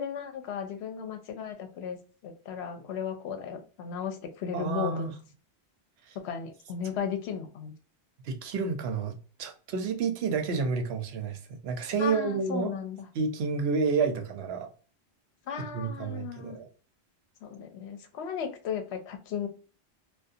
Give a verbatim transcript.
で、なんか自分が間違えたフレーズだったら、これはこうだよとか直してくれるモードあとかにお願いできるのかな。できるんかな。チャット ジーピーティー だけじゃ無理かもしれないですね。なんか専用ああ、そうなのんだ。スピーキング エーアイ とかならいけるかもやけああ、ど。そうだよね。そこまで行くとやっぱり課金